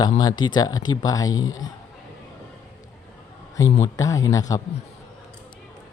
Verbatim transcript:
สามารถที่จะอธิบายให้หมดได้นะครับ